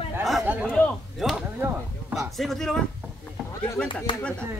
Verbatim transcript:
Dale, dale, yo. ¿Yo? ¿Sí, contigo más? ¿Quién cuenta? ¿Quién cuenta?